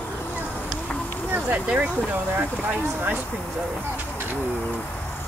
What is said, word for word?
There's that Dairy Queen over there. I could buy you some ice cream, Zoe. Ooh.